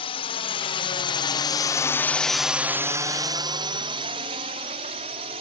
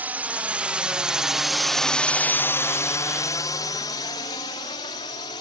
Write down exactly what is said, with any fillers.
(no speech)